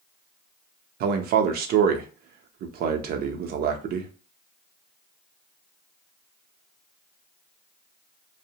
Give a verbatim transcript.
"Telling father's story," replied Teddy with alacrity.